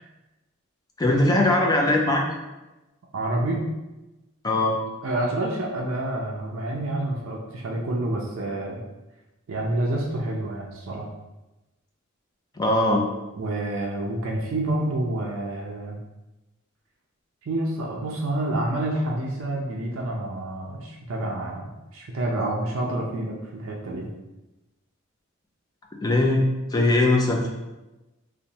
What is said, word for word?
طب انت في حاجة عربي علقت معاك؟ عربي. اه. آه، أشغال شقة ده، مع إني يعني ما اتفرجتش عليه كله، بس آه، يعني لذته حلوة يعني الصراحة. اه. و... وكان في برضو آه، في يص- بص، أنا الأعمال الحديثة الجديدة أنا ما مش متابع مش متابع أو مش هقدر أفيدك في الحتة دي. ليه؟ زي ايه مثلا؟